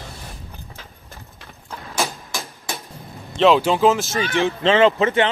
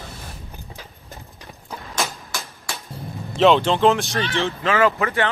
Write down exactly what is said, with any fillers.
Yo, don't go in the street, dude. No, no, no, put it down.